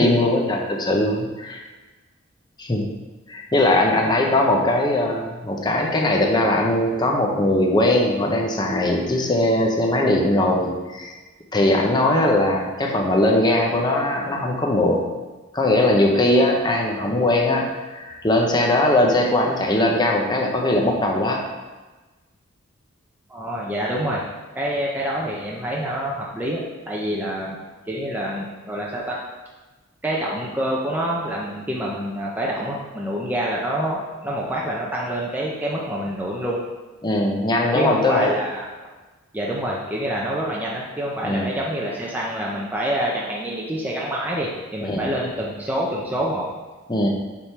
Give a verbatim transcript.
chuyên môn quá trời, thực sự luôn. Với lại anh anh thấy có một cái ờ, một cái cái này thực ra là anh có một người quen họ đang xài chiếc xe xe máy điện rồi, thì anh nói á là cái phần mà lên ga của nó nó không có mượt. Có nghĩa là nhiều khi á, ai mà không quen á, lên xe đó, lên xe của anh chạy lên ga một cái là có khi là bốc đầu đó. Ờ, dạ đúng rồi, cái cái đó thì em thấy nó hợp lý, tại vì là kiểu như là gọi là sao ta, cái động cơ của nó là khi mà mình à, khởi động á, mình nổ ga là nó nó một phát là nó tăng lên cái cái mức mà mình nổ luôn, Ừ, nhanh chứ đúng không? không Tức phải là là dạ đúng rồi, kiểu như là nó rất là nhanh á, chứ không phải là nó ừ, giống như là xe xăng là mình phải à, chẳng hạn như những chiếc xe gắn máy đi thì mình phải ừ, lên từng số từng số một. ừ.